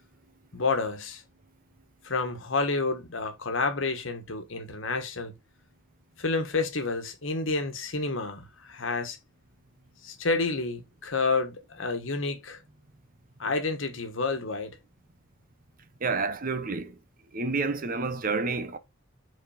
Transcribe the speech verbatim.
borders, from Hollywood uh, collaboration to international film festivals. Indian cinema has steadily carved a unique identity worldwide. Yeah, absolutely. Indian cinema's journey